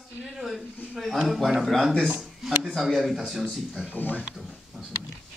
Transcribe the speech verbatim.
An, bueno, pero antes, antes había habitacioncitas como esto, más o menos.